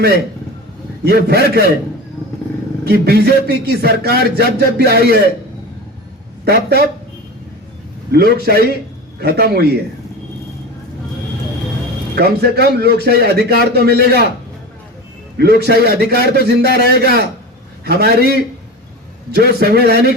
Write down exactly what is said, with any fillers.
में ये फर्क है कि बीजेपी की सरकार जब जब भी आई है तब तब लोकशाही खत्म हुई है। कम से कम लोकशाही अधिकार तो मिलेगा, लोकशाही अधिकार तो जिंदा रहेगा। हमारी जो संवैधानिक